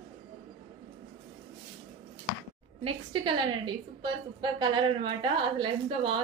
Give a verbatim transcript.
Next colour అండి, super super colour అనమాట. అసలు ఎంత బాగా